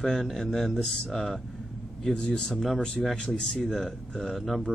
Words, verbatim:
open, and then this uh, gives you some numbers so you actually see the, the number